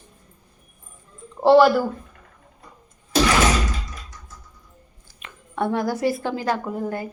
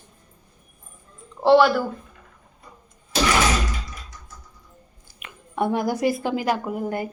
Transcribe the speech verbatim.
ओवादू आज माझा फेस कमी दाखवलेला आहे.